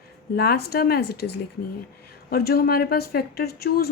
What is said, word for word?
Last term as it is लिखनी है। और जो हमारे पास फैक्टर चूज़